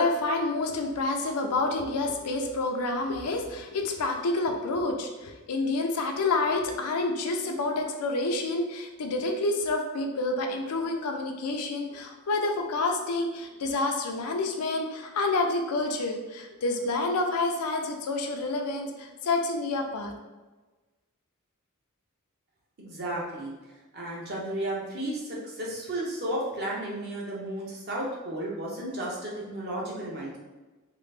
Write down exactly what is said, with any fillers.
I find most impressive about India's space program is its practical approach. Indian satellites aren't just about exploration, they directly serve people by improving communication, weather forecasting, disaster management, and agriculture. This blend of high science with social relevance sets India apart. Exactly. And Chandrayaan three's successful soft landing near the moon's south pole wasn't just a technological might.